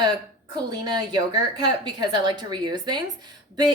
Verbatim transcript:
a Kalina yogurt cup because I like to reuse things. But